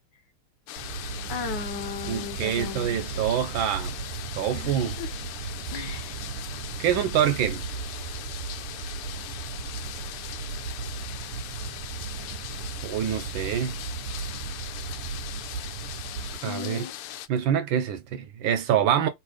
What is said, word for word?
Ah, un queso de soja. Tofu. ¿Qué es un torque? Uy, no sé. A ver. Me suena que es este. Eso, vamos.